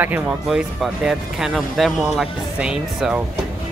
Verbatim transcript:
second one voice, but they're kind of they're more like the same, so